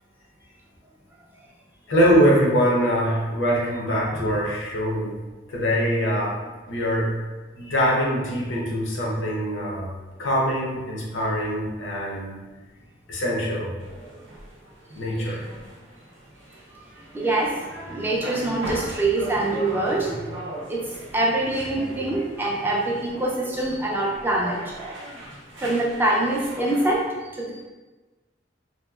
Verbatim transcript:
Hello, everyone. Uh, welcome back to our show. Today, uh, we are diving deep into something uh, calming, inspiring, and essential: nature. Yes, nature is not just trees and rivers, it's every living thing and every ecosystem on our planet. From the tiniest insect to